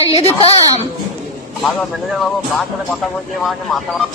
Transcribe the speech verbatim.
দিতাম।